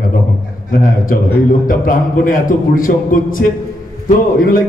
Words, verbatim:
তখন হ্যাঁ চলো এই লোকটা প্রাণপণে এত পরিশ্রম করছে তো ইউনো লাইক